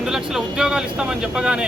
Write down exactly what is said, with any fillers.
రెండు లక్షల ఉద్యోగాలు ఇస్తామని చెప్పగానే